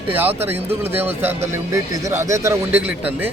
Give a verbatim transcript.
ಯಾವ ಥರ ಹಿಂದೂಗಳ ದೇವಸ್ಥಾನದಲ್ಲಿ ಉಂಡೆ ಇಟ್ಟಿದ್ದಾರೆ ಅದೇ ಥರ ಉಂಡೆಗಳಿಟ್ಟಲ್ಲಿ